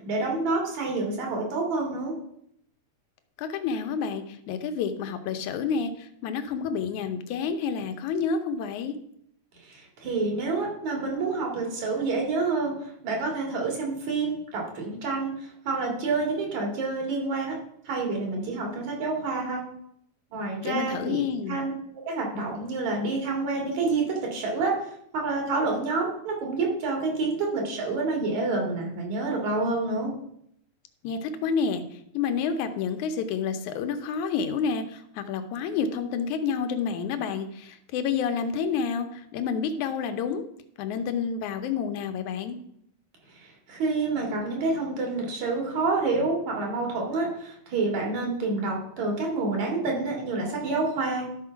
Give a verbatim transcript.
để đóng góp xây dựng xã hội tốt hơn nữa. Có cách nào á bạn để cái việc mà học lịch sử nè mà nó không có bị nhàm chán hay là khó nhớ không vậy? Thì nếu mà mình muốn học lịch sử dễ nhớ hơn, bạn có thể thử xem phim, đọc truyện tranh hoặc là chơi những cái trò chơi liên quan á, thay vì là mình chỉ học trong sách giáo khoa ha. Ngoài Để mình ra thử thì hen. tham gia các hoạt động như là đi tham quan những cái di tích lịch sử á, hoặc là thảo luận nhóm nó cũng giúp cho cái kiến thức lịch sử á, nó dễ gần nè và nhớ được lâu hơn nữa. Nghe thích quá nè, nhưng mà nếu gặp những cái sự kiện lịch sử nó khó hiểu nè, hoặc là quá nhiều thông tin khác nhau trên mạng đó bạn, thì bây giờ làm thế nào để mình biết đâu là đúng và nên tin vào cái nguồn nào vậy bạn? Khi mà gặp những cái thông tin lịch sử khó hiểu hoặc là mâu thuẫn á, thì bạn nên tìm đọc từ các nguồn đáng tin á, như là sách giáo khoa